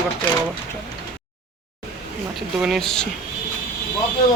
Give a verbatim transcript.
করতে হবে মাছের দোকানে এসেছি।